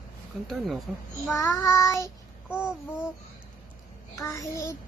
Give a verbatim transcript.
Kantaan mo ako. Bahay kubo kahit